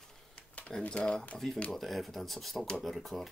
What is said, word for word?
And uh, I've even got the evidence. I've still got the record.